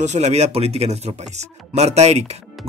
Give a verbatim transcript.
en la vida política de nuestro país. Marta Erika.